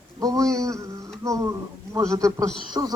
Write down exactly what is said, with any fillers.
Ну ви, ну, можете про що